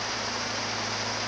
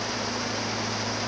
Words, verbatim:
(no speech)